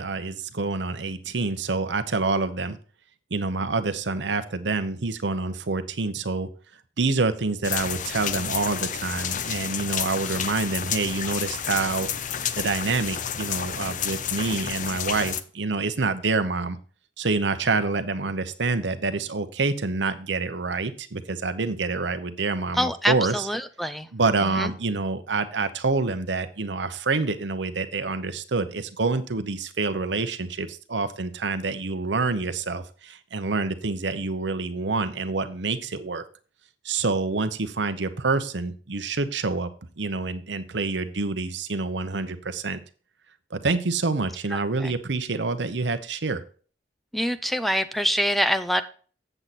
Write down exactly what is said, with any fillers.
uh, is going on eighteen. So I tell all of them, you know, my other son after them, he's going on fourteen. So these are things that I would tell them all the time. And, you know, I would remind them, hey, you notice how the dynamic, you know, uh, with me and my wife, you know, it's not their mom. So, you know, I try to let them understand that, that it's okay to not get it right because I didn't get it right with their mom, Oh, of course. absolutely. But, Mhm. um, you know, I, I told them that, you know, I framed it in a way that they understood. It's going through these failed relationships oftentimes that you learn yourself and learn the things that you really want and what makes it work. So once you find your person, you should show up, you know, and, and play your duties, you know, one hundred percent. But thank you so much. You know, I really Okay. appreciate all that you had to share. You too. I appreciate it. I love